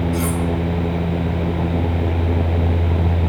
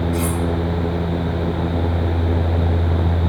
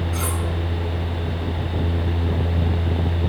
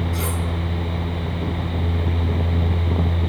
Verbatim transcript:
(no speech)